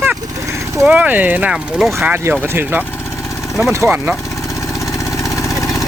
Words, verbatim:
โอ้ยน้ำลงขาเดียวก็ถึงเนาะแล้วมันถอนเนาะ